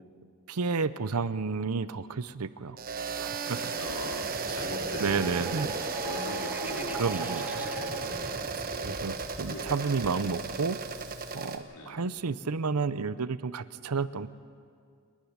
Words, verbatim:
피해 보상이 더 클 수도 있고요. 네네네. 그럼요. 그래서 좀 차분히 마음 먹고 어 할 수 있을 만한 일들을 좀 같이 찾았던